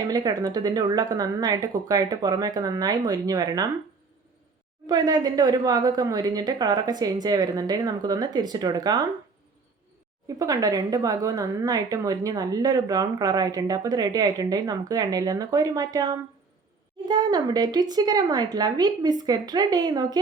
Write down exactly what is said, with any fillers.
ടൈമിൽ കിടന്നിട്ട് ഇതിൻ്റെ ഉള്ളൊക്കെ നന്നായിട്ട് കുക്കായിട്ട് പുറമേയൊക്കെ നന്നായി മൊരിഞ്ഞ് വരണം. ഇപ്പോൾ ഇതാ ഇതിൻ്റെ ഒരു ഭാഗമൊക്കെ മൊരിഞ്ഞിട്ട് കളറൊക്കെ ചേഞ്ച് ആയി വരുന്നുണ്ട്. ഇനി നമുക്കിതൊന്ന് തിരിച്ചിട്ട് കൊടുക്കാം. ഇപ്പോൾ കണ്ടോ രണ്ട് ഭാഗവും നന്നായിട്ട് മൊരിഞ്ഞ് നല്ലൊരു ബ്രൗൺ കളറായിട്ടുണ്ട്. അപ്പോൾ ഇത് റെഡി ആയിട്ടുണ്ടെങ്കിൽ നമുക്ക് എണ്ണയിൽ നിന്ന് കോരി മാറ്റാം. ഇതാ നമ്മുടെ രുചികരമായിട്ടുള്ള വീറ്റ് ബിസ്ക്കറ്റ് റെഡി. നോക്കി